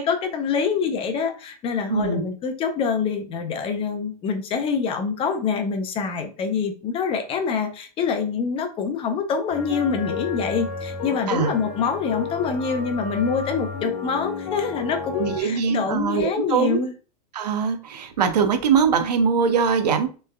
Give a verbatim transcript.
có cái tâm lý như vậy đó, nên là thôi là Ừm. mình cứ chốt đơn đi, rồi đợi ra mình sẽ hy vọng có một ngày mình xài, tại vì nó rẻ mà, với lại, ừm, nó cũng hổng có tốn bao nhiêu, mình nghĩ như vậy. Nhưng mà đúng là À. một món thì hổng tốn bao nhiêu, nhưng mà mình mua tới một chục món là nó cũng Thì dĩ nhiên, ờ, độn vậy giá cũng nhiều. tốn. Ờ, mà thường mấy cái món bạn hay mua do giảm